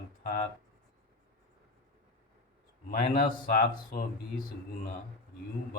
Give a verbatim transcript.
अर्थात माइनस सात सौ बीस गुना यू